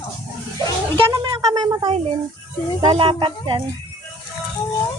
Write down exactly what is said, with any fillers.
Ikaw naman ang kamay mo, Tylin. Lalapat yan.